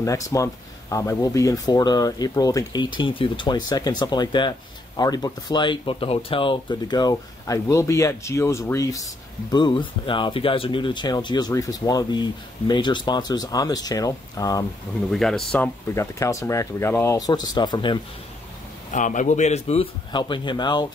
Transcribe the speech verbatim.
next month. Um, I will be in Florida April, I think, eighteenth through the twenty-second, something like that. Already booked the flight, booked the hotel, good to go. I will be at Geo's Reef's booth. Uh, if you guys are new to the channel, Geo's Reef is one of the major sponsors on this channel. Um, we got his sump, we got the calcium reactor, we got all sorts of stuff from him. Um, I will be at his booth helping him out,